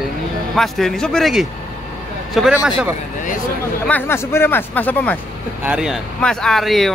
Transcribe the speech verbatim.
Mas Denny, supir iki? Supirnya Mas apa? Mas, Mas supirnya Mas, Mas apa Mas? Arya. Mas Ari.